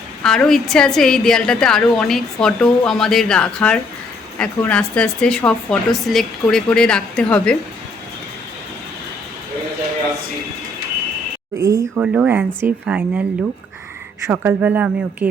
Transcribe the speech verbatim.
আরও ইচ্ছা আছে এই দেয়ালটাতে আরও অনেক ফটো আমাদের রাখার। এখন আস্তে আস্তে সব ফটো সিলেক্ট করে করে রাখতে হবে। এই হলো অ্যান্সির ফাইনাল লুক। সকালবেলা আমি ওকে